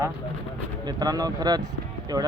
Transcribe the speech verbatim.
मित्रांनो खरंच एवढ्या